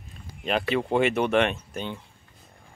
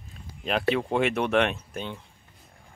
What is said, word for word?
E aqui o corredor da, tem